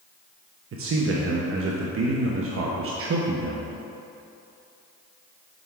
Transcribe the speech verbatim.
It seemed to him as if the beating of his heart was choking him.